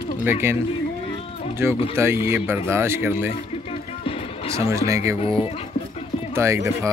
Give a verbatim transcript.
लेकिन जो कुत्ता ये बर्दाश्त कर ले समझ लें कि वो कुत्ता एक दफ़ा